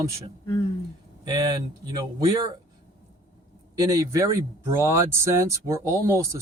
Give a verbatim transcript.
Mm. And, you know, we're, in a very broad sense, we're almost a